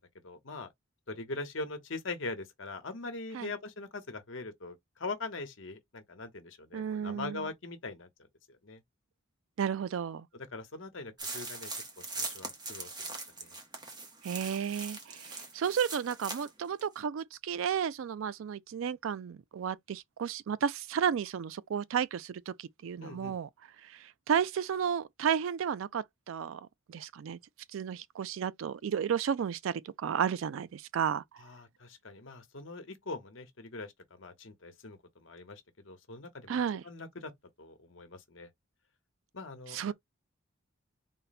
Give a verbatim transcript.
だけど、まあ、一人暮らし用の小さい部屋ですから、あんまり部はい。屋干しの数が増えると乾かないし、なんかなんて言うんでしょううーね、こう生乾ん。きみたいになっちゃうんですよね。なるほど。そう、だからそのあたりの工夫がね、結構最初は苦労しましたね。へえ。そうするとなんかもともと家具付きで、その、まあ、そのいちねんかん終わって引っ越しまたさらにその、そこを退去する時っていううんうん。のも、大してその大変ではなかったですかね？普通の引っ越しだと色々処分したりとかあるじゃないですか。ああ、確かに。まあ、その以降もね、一人暮らしとか、まあ、賃貸住むこともありましたけど、その中でも一はい。番楽だったと思いますね。まあ、あのそ